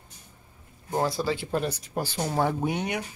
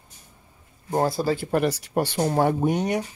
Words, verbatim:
Bom, essa daqui parece que passou uma aguinha.